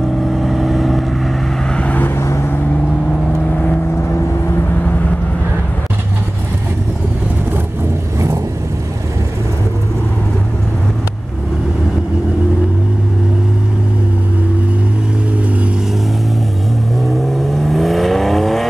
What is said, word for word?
(no speech)